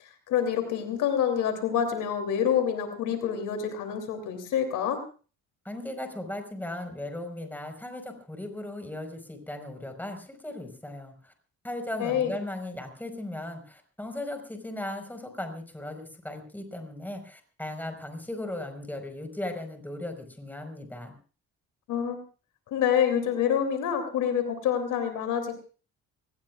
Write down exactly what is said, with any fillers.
그런데 이렇게 인간관계가 좁아지면 외로움이나 고립으로 이어질 가능성도 있을까? 관계가 좁아지면 외로움이나 사회적 고립으로 이어질 수 있다는 우려가 실제로 있어요. 사회적 에이, 연결망이 약해지면 정서적 지지나 소속감이 줄어들 수가 있기 때문에 다양한 방식으로 연결을 유지하려는 노력이 중요합니다. 아, 근데 요즘 외로움이나 고립을 걱정하는 사람이 많아지고